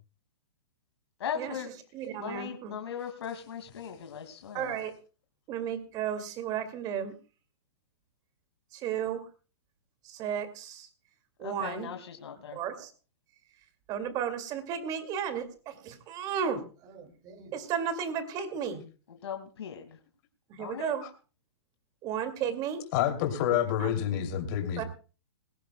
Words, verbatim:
That's yeah, weird. Let me there. let me refresh my screen because I swear. All right, let me go see what I can do. Two, six, okay, one. Okay, now she's not there. Of course. Going to bonus and a pygmy again. It's mm, oh, it's done nothing but pygmy. Double pig. Here we go. One pygmy. I prefer Aborigines and pygmy.